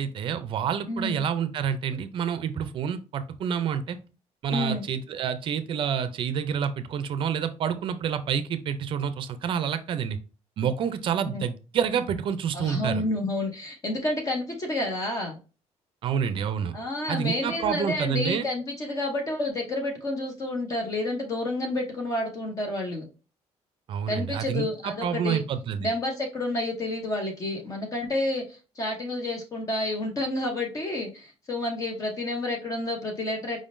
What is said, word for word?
అయితే వాళ్ళు కూడా హ్మ్. ఎలా ఉంటారంటే అండి, మనం ఇప్పుడు ఫోను పట్టుకున్నాము అంటే, మన హ్మ్. చేతి ఆహ్, చేతిలా చెయ్యి దగ్గర ఇలా పెట్టుకొని చూడడం, లేదా పడుకున్నప్పుడు ఇలా పైకి పెట్టి చూడడం చూస్తాం. కానీ ఆళ్ళలా కాదండి. మొఖంకి చాలా హ్మ్. దగ్గరగా పెట్టుకొని చూస్తూ ఉంటారు. అవును. అవును. ఎందుకంటే కనిపించదు గదా! అవునండి. అవును. ఆ! అది ఇంకా మెయిన్ రీజన్ అదే ప్రాబ్లమ్ అండి. కదండీ! కనిపించదు కాబట్టి వాళ్ళు దగ్గర పెట్టుకొని చూస్తూ ఉంటారు. లేదంటే దూరంగానే పెట్టుకొని వాడుతూ ఉంటారు వాళ్ళు. అవునండి. అది కనిపించదు. ఇంకా ప్రాబ్లమ్ అదొకటి. అయిపోద్దది. నంబర్స్ ఎక్కడున్నాయో తెలీదు వాళ్ళకి. మనకంటే చాటింగులు చేసుకుంటా ఇవి ఉంటాం కాబట్టి, సో, మనకి ప్రతి నంబర్ ఎక్కడుందో, ప్రతి లెటర్ ఎక్